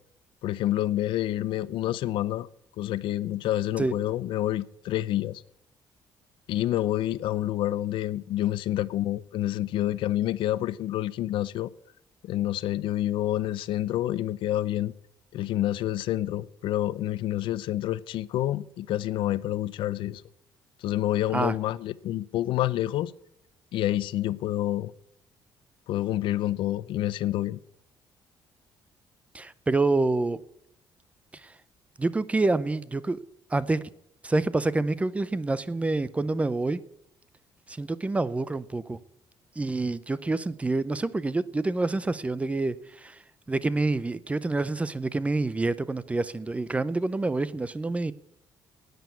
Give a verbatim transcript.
Por ejemplo, en vez de irme una semana, cosa que muchas veces no Sí, puedo, me voy tres días y me voy a un lugar donde yo me sienta cómodo, en el sentido de que a mí me queda, por ejemplo, el gimnasio, eh, no sé, yo vivo en el centro y me queda bien el gimnasio del centro, pero en el gimnasio del centro es chico y casi no hay para ducharse y eso. Entonces me voy a uno ah, más, le- un poco más lejos y ahí sí yo puedo, puedo cumplir con todo y me siento bien. pero yo creo que a mí, yo creo, antes, ¿sabes qué pasa? Que a mí creo que el gimnasio me, cuando me voy, siento que me aburro un poco. Y yo quiero sentir, no sé por qué, yo, yo tengo la sensación de que, de que me divi- quiero tener la sensación de que me divierto cuando estoy haciendo. Y realmente cuando me voy al gimnasio no me divierto.